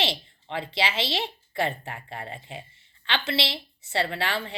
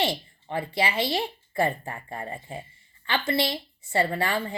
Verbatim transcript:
और क्या है ये कर्ता कारक है। अपने सर्वनाम है